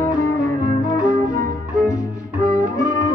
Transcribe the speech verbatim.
(no speech)